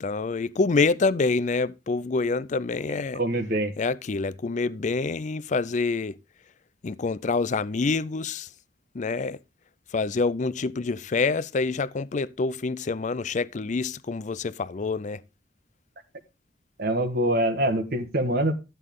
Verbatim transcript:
Então, e comer também, né? O povo goiano também é, Come bem. é aquilo, é comer bem, fazer, encontrar os amigos, né? Fazer algum tipo de festa e já completou o fim de semana, o checklist, como você falou, né? É uma boa. É, no fim de semana